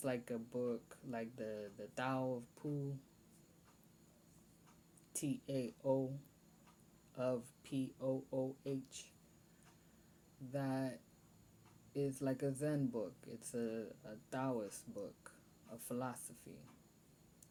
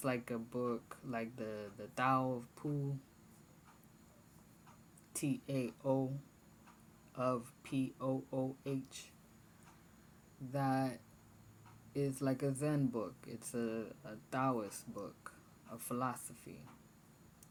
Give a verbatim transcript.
It's like a book, like the, the Tao of Pooh, T A O of P O O H. That is like a Zen book. It's a, a Taoist book of philosophy.